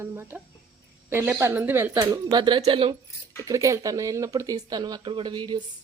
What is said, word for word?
అనమాట. వెళ్ళే పని ఉంది, వెళ్తాను. భద్రాచలం ఇక్కడికి వెళ్తాను, వెళ్ళినప్పుడు తీస్తాను అక్కడ కూడా వీడియోస్.